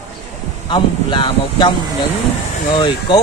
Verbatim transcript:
Ông là một trong những người cố